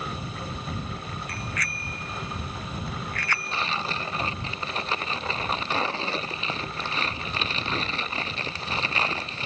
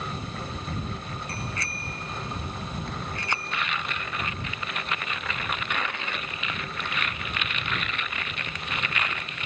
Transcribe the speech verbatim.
(no speech)